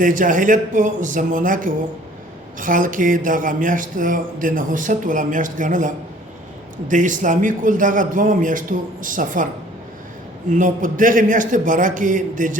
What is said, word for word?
د جاهلیت په زمانه کې و خلک دغه میاشت د نحوست ولا میاشت ګڼله د اسلامي کول دغه دوه میاشتو سفر نو په دغه میاشت باره کې د